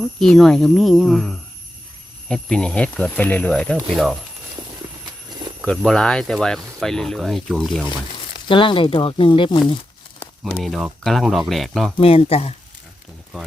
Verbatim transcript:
กี่หน่วยก็มียังเฮ็ดปีนี้เฮ็ดเกิดไปเรื่อยๆเด้อพี่น้องเกิดบ่ร้ายแต่ว่าไปเรื่อยๆมีจุ่มเดียวกันกำลังได้ดอกหนึ่งได้มื้อนี้มื้อนี้ดอกกำลังดอกแรกเนาะแม่นจ้ะตัวนี้ก่อน